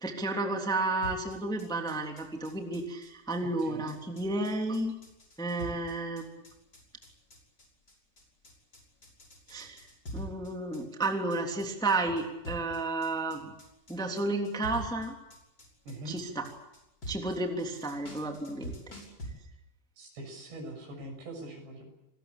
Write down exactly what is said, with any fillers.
perché è una cosa secondo me banale, capito? Quindi allora ti direi eh, mm, allora se stai eh, da solo in casa mm-hmm. ci sta, ci potrebbe stare probabilmente. Stesse da solo in casa ci potrebbe